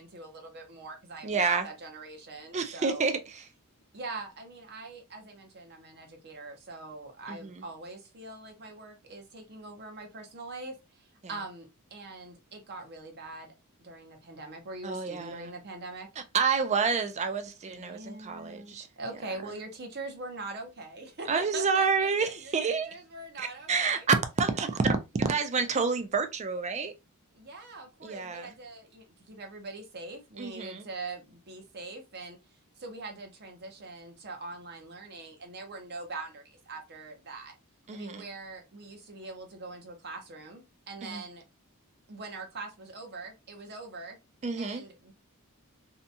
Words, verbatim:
into a little bit more because I'm yeah. not that generation. So, yeah, I mean, I, as I mentioned, I'm an educator, so mm-hmm. I always feel like my work is taking over my personal life. Yeah. Um, and it got really bad during the pandemic. Were you a oh, student yeah. during the pandemic? I was. I was a student. I was yeah. in college. Okay. Yeah. Well, your teachers were not okay. I'm sorry. Your teachers were not okay. You guys went totally virtual, right? Yeah, of course. Yeah. We had to you, keep everybody safe. We mm-hmm. needed to be safe, and so we had to transition to online learning, and there were no boundaries after that. Mm-hmm. I mean, where we used to be able to go into a classroom, and then mm-hmm. when our class was over, it was over, mm-hmm. and